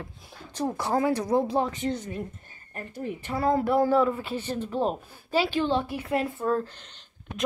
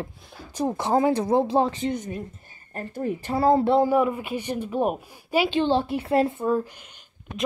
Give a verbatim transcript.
Two, comment a Roblox username. And three, turn on bell notifications below. Thank you, Lucky Fan, for